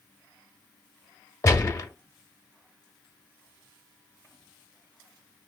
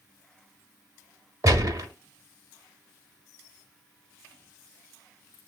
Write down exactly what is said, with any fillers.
(no speech)